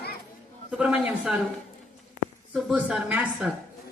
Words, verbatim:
Subrahmanyam sir, Subbu sir, maths sir.